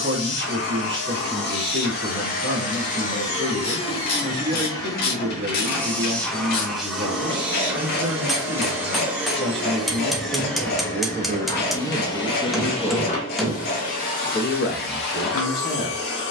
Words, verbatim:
accordance with the instructions received for that time, as we have stated, as we are equipped with the day with the afternoon's results, and turn happy thus making not incompatible with the very community for the world. For the Iraqi shaking his head.